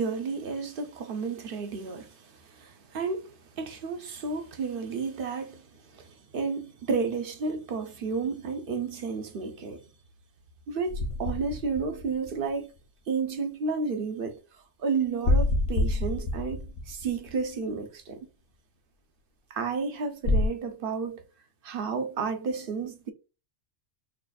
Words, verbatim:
really is the common thread here. And it shows so clearly that in traditional perfume and incense making, which honestly, you know, feels like ancient luxury with a lot of patience and secrecy mixed in. I have read about how artisans